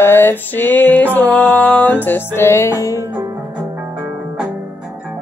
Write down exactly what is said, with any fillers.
If she's want to stay.